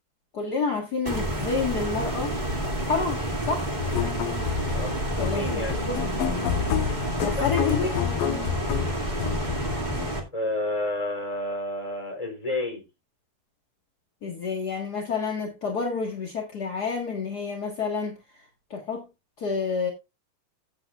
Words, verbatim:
كلنا عارفين ان التزين للمرأة حرام، صح؟ وخارج البيت آه، ازاي؟ ازاي؟ يعني مثلا التبرج بشكل عام، ان هي مثلا تحط